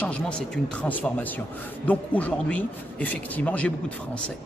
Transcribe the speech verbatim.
changement, c'est une transformation. Donc aujourd'hui, effectivement, j'ai beaucoup de Français